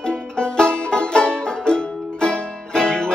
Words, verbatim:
(no speech)